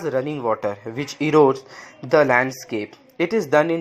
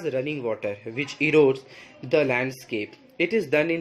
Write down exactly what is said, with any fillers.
running water which erodes the landscape. It is done in